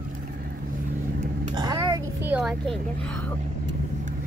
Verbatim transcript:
I already feel I can't get out.